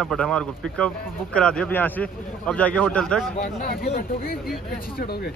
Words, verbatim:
पड़ा हमारे को पिकअप बुक करा दिया अब यहाँ से, अब जाके होटल तक।